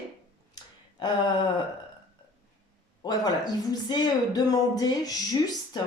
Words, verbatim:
Euh, ouais, voilà, il vous est demandé juste